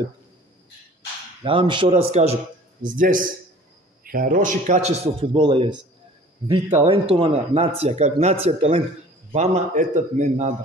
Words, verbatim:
Я вам еще раз скажу, здесь хорошее качество футбола есть. Быть талантована нация, как нация талант, вам это не надо.